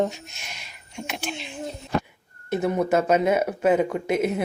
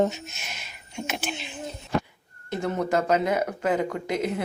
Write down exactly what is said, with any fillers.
ഇത് മുത്താപ്പാൻ്റെ പേരക്കുട്ടി